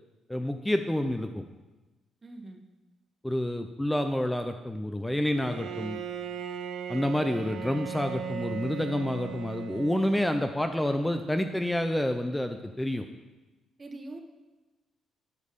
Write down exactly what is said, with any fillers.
அ முக்கியத்துவம் இருக்கும். ம்ஹ்ம். ஒரு புல்லாங்குழல் ஆகட்டும், ஒரு வயலின் ஆகட்டும், அந்த மாரி ஒரு ட்ரம்ஸ் ஆகட்டும், ஒரு மிருதங்கம் ஆகட்டும், அது ஒவ்வொன்னுமே அந்த பாட்டுல வரும்போது தனித்தனியாக வந்து அதுக்கு தெரியும். தெரியும்.